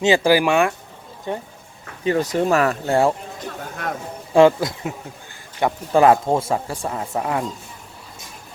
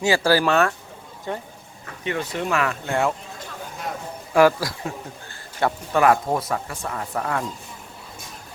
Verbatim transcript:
เนี่ยไตรม้าใช่ที่เราซื้อมาแล้วเออจับตลาดโพศักดิ์ก็สะอาดสะอ้าน